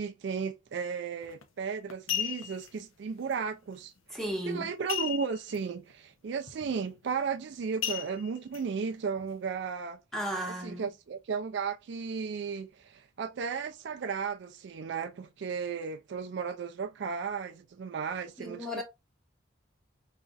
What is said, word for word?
que tem é, pedras lisas que tem buracos. Sim. Que lembra a lua, assim. E assim, paradisíaco, é muito bonito, é um lugar, ah. assim, que é, que é um lugar que até é sagrado, assim, né? Porque pelos moradores locais e tudo mais, tem muitos